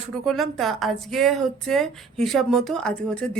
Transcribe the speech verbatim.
শুরু করলাম। তা আজকে হচ্ছে হিসাব মতো আজকে হচ্ছে